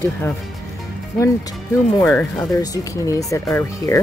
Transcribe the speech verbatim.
do have one, two more other zucchinis that are here.